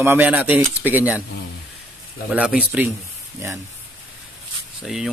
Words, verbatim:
Mamaya natin i-speakin yan. Hmm. Wala pang spring. Yan. So yun yung